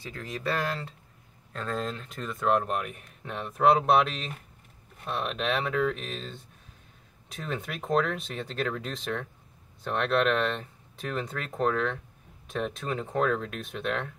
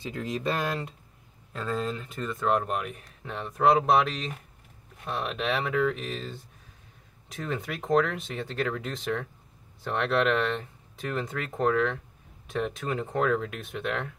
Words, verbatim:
degree bend, and then to the throttle body. Now the throttle body uh, diameter is two and three quarters, so you have to get a reducer. So I got a two and three quarter to two and a quarter reducer there.